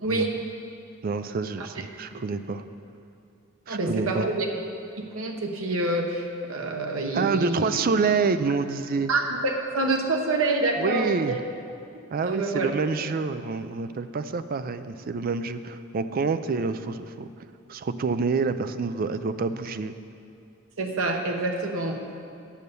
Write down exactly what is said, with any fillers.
Non, Oui. non, ça je je OK. je connais pas. Ah Je bah, c'est connais pas. parfait, on est qui compte et puis, heu heu, Un, deux, trois, il soleil, nous on disait. Ah, vous faites un, deux, trois soleil, d'accord, OK. Oui. Ah Ah oui, bah, c'est le voilà. même jeu. On n'appelle pas ça pareil, mais c'est le même jeu. On compte et il faut, faut se retourner. La personne ne doit, elle doit pas bouger. C'est ça, exactement.